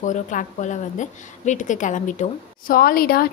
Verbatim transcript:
Four ஓ clock போல் வந்து வீட்டுக்கு கிளம்பிட்டோம். சாலிடாக